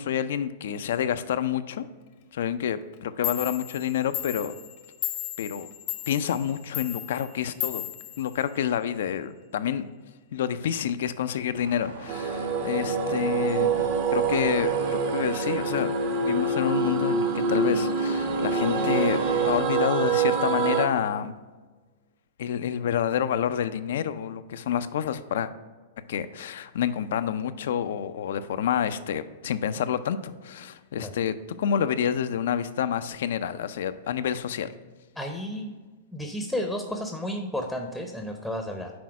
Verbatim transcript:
soy alguien que se ha de gastar mucho, soy alguien que creo que valora mucho el dinero, pero, pero piensa mucho en lo caro que es todo, lo caro que es la vida, también lo difícil que es conseguir dinero. Este, creo que, creo que sí, o sea, vivimos en un mundo en el que tal vez la gente ha olvidado de cierta manera el, el verdadero valor del dinero, o lo que son las cosas, para que anden comprando mucho o, o de forma este, sin pensarlo tanto. Este, ¿tú cómo lo verías desde una vista más general, o sea, a nivel social? Ahí dijiste dos cosas muy importantes en lo que acabas de hablar.